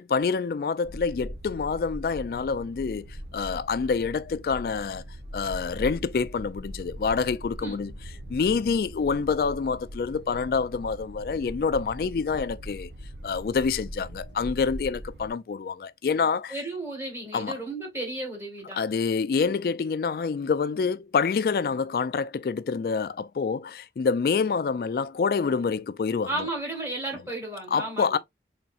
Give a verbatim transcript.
பன்னிரண்டு மாதத்துல எட்டு மாதம் தான் என்னால வந்து அ அந்த இடத்துக்கான அ ரெண்ட் பே பண்ண முடிஞ்சது. வாடகை குடுக்க ம். முடிஞ்சது. மீதி ஒன்பதாவது மாதத்திலிருந்து பன்னிரண்டாவது மாதம் வர என்னோட மனைவி தான் எனக்கு அ உதவி செஞ்சாங்க. அங்கருந்து எனக்கு பணம் போடுவாங்க. ஏன்னா பெரும் உதவிங்க. இது ஆமா. ரொம்ப பெரிய உதவி தான். அது ஏன்னு கேட்டீங்கன்னா, இங்க வந்து பள்ளிகள நாங்க கான்ட்ராக்ட்க்கு எடுத்திருந்த அப்போ, இந்த மே மாதம் எல்லாம் கோடை விடுமுறைக்கு போயிருவாங்க. ஆமா. விடுமுறை எல்லாரும் ஆமா. போயிடுவாங்க. அப்போ ஆமாங்க.